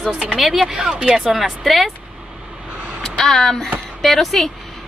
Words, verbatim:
dos y media y ya son las tres. Um, pero sí,